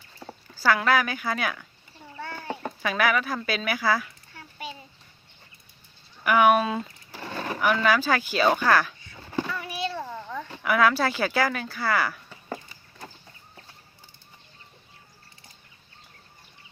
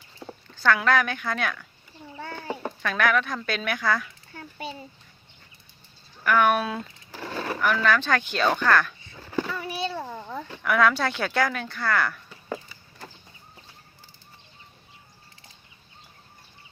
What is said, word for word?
สั่งได้ไหมคะเนี่ยสั่งได้สั่งได้แล้วทำเป็นไหมคะทำเป็นเอาเอาน้ำชาเขียวค่ะเอานี้เหรอเอาน้ำชาเขียวแก้วหนึ่งค่ะ